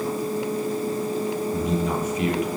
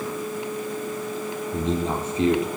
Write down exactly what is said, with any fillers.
Need not fear.